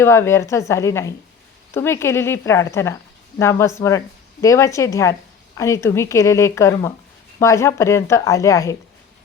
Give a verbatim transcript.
सेवा व्यर्थ झाली नाही. तुम्ही केलेली प्रार्थना, नामस्मरण, देवाचे ध्यान आणि तुम्ही केलेले कर्म माझ्यापर्यंत आले आहेत.